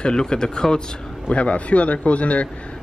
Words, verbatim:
Look at the coats. We have a few other coats in there.